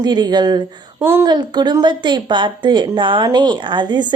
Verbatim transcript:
உங்கள் குடும்பத்தை பார்த்து நானே அதிசயம்